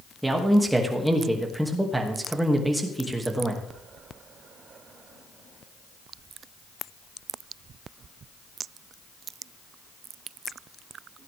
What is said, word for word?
The outline sketch will indicate the principal patents covering the basic features of the lamp.